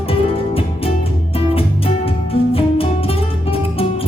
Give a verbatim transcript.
(no speech)